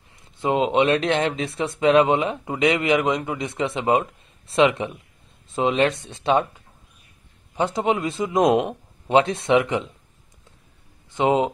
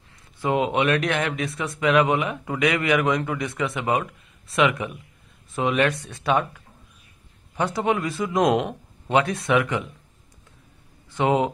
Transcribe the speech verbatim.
So already I have discussed parabola. Today we are going to discuss about circle. So let's start. First of all, we should know what is circle. So